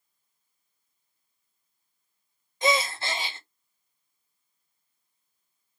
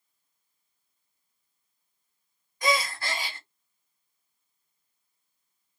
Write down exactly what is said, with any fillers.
(no speech)